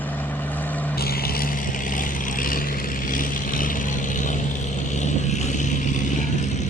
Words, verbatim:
(no speech)